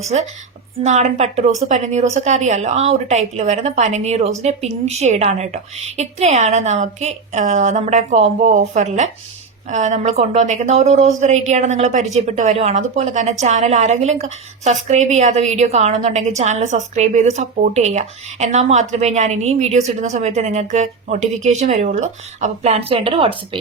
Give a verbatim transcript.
Rose, നാടൻ പട്ട് rose, പനിനീർ റോസ് ഒക്കെ അറിയാമല്ലോ, ആ ഒരു ടൈപ്പിൽ വരുന്ന പനിനീർ റോസിന്റെ പിങ്ക് ഷെയ്ഡാണ് കേട്ടോ. ഇത്രയാണ് നമുക്ക് നമ്മുടെ കോംബോ ഓഫറിൽ നമ്മൾ കൊണ്ടുവന്നേക്കുന്ന ഓരോ റോസ് വെറൈറ്റിയാണ് നിങ്ങൾ പരിചയപ്പെട്ട് വരുവാണ്. അതുപോലെ തന്നെ ചാനൽ ആരെങ്കിലും സബ്സ്ക്രൈബ് ചെയ്യാത്ത വീഡിയോ കാണുന്നുണ്ടെങ്കിൽ ചാനൽ സബ്സ്ക്രൈബ് ചെയ്ത് സപ്പോർട്ട് ചെയ്യുക. എന്നാൽ മാത്രമേ ഞാൻ ഇനിയും വീഡിയോസ് ഇടുന്ന സമയത്ത് നിങ്ങൾക്ക് നോട്ടിഫിക്കേഷൻ വരുള്ളൂ. അപ്പോൾ പ്ലാൻസ് വേണ്ടത് വാട്സപ്പ് ചെയ്യുക.